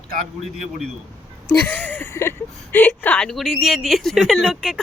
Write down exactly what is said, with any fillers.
কাঠগুড়ি দিয়ে পড়ি দেবো কাঠগুড়ি দিয়ে দিয়ে দেবে লোককে।